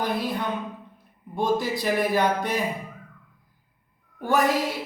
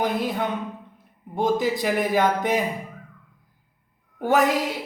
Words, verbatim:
वहीं हम बोते चले जाते हैं। वही